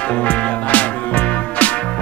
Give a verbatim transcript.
(no speech)